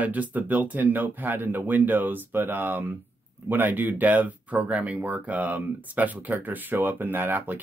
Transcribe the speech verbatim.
just the built-in notepad into Windows, but um, when I do dev programming work, um, special characters show up in that application.